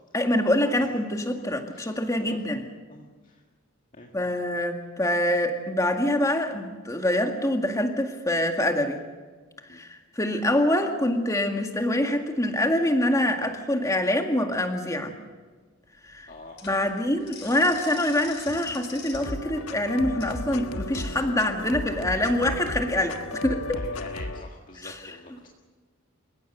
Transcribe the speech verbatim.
اي ما انا بقول لك انا كنت شاطره كنت شاطره فيها جدا. اه. ايوه. ف... فبعديها بقى غيرت ودخلت في في ادبي. في الاول كنت مستهواني حته من ادبي ان انا ادخل اعلام وابقى مذيعه. اه. بعدين وانا في ثانوي بقى نفسها حسيت اللي هو فكره اعلام، احنا اصلا مفيش حد عندنا في الاعلام واحد خريج اعلام. خريج اعلام، صح، بالظبط، بالظبط.